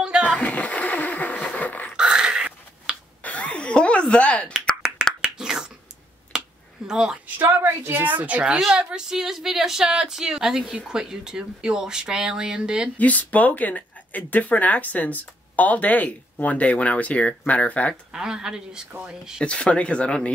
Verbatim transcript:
What was that? No. Strawberry jam. If you ever see this video, shout out to you. I think you quit YouTube. You Australian did. You spoke in different accents all day one day when I was here, matter of fact. I don't know how to do Scottish. It's funny because I don't need